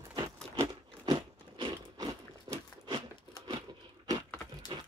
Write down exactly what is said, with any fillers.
(no speech)